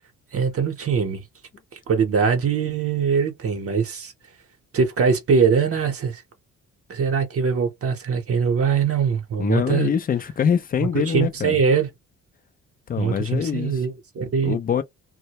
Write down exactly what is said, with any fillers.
Entra no time. Que que qualidade ele tem, mas você ficar esperando, ah, se- será que vai voltar? Será que ele não vai? Não, Não, é monta, isso, a gente fica refém monta o dele, né, time sem cara? ele. Então, Monta o mas time é sem isso. ele. Se O ele bom.